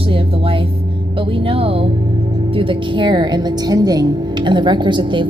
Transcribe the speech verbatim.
of the wife, but we know through the care and the tending and the records that they've